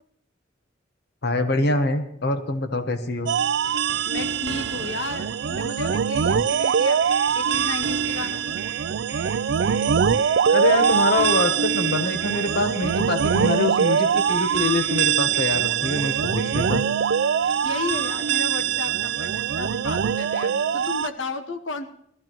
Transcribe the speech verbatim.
हाय, बढ़िया है। और तुम बताओ कैसी हो? मैं ठीक हूँ यार। मुझे वो प्लेलिस्ट भेज दिया एटीज नाइनटीज के गानों की। अरे यार, तुम्हारा व्हाट्सएप नंबर नहीं था मेरे पास, नहीं तो ताकि तुम्हारे उस म्यूजिक की पूरी प्लेलिस्ट मेरे पास तैयार रखी है, मैं उसको भेज देता। यही है यार मेरा व्हाट्सएप नंबर जिस पे हम बात कर रहे हैं अभी। तो तुम बताओ तो कौन